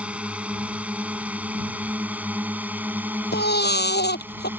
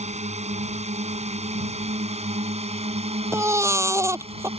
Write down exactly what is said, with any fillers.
(no speech)